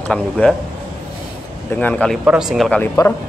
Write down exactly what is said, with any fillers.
Ram juga dengan kaliper single kaliper